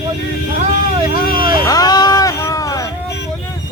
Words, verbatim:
हाय हाय हाय